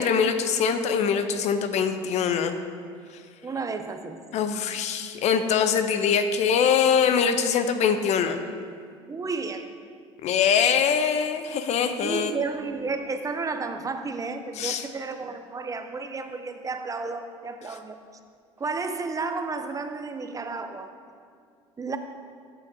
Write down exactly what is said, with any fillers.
Entre mil ochocientos y mil ochocientos veintiuno. Una de esas es. Uf, entonces diría que mil ochocientos veintiuno. Muy bien. Bien. Muy bien, muy bien. Esta no era tan fácil, ¿eh? Tendrías que tener como memoria. Muy bien, muy bien. Te aplaudo, te aplaudo. ¿Cuál es el lago más grande de Nicaragua? La